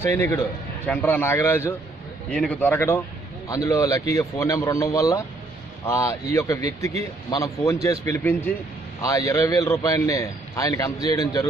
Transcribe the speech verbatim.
సైనికుడు చండ్ర నాగరాజు ఈయనకు దొరకడం, అందులో లక్కీగా ఫోన్ నెంబర్ ఉండడం వల్ల ఈ యొక్క వ్యక్తికి మనం ఫోన్ చేసి పిలిపించి ఆ ఇరవై వేల రూపాయలని ఆయనకు అందజేయడం జరుగుతుంది.